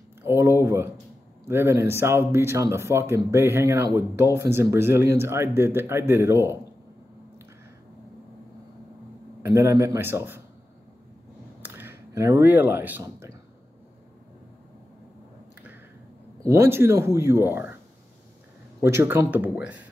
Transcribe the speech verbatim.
all over. Living in South Beach on the fucking bay, hanging out with dolphins and Brazilians. I did, the, I did it all. And then I met myself. And I realized something. Once you know who you are, what you're comfortable with,